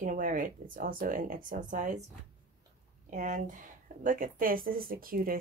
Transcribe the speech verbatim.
can wear it. It's also an X L size. And look at this. This is the cutest.